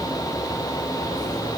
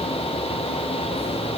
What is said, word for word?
(no speech)